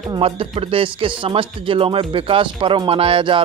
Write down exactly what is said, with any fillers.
मध्य प्रदेश के समस्त जिलों में विकास पर्व मनाया जा